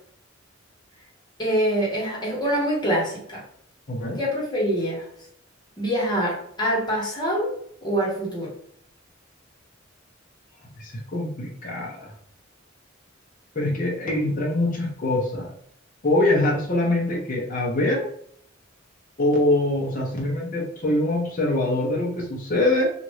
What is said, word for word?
Eh, es, es una muy clásica. ¿Qué Ok. preferirías? ¿Viajar al pasado o al futuro? Esa es complicada. Pero es que entran muchas cosas. ¿Puedo viajar solamente que a ver? O, o sea, simplemente soy un observador de lo que sucede